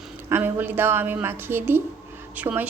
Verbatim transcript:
আমি বলি দাও আমি মাখিয়ে দিই। সময়